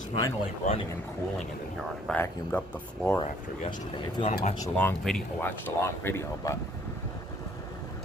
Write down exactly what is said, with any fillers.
It's finally running and cooling it in here. I vacuumed up the floor after yesterday. If you want to watch the long video, watch the long video, but